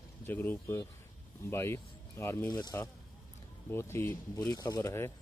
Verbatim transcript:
जगरूप भाई आर्मी में था। बहुत ही बुरी खबर है